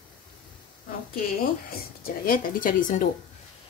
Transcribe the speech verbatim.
Oke, sekejap ya, tadi cari sendok.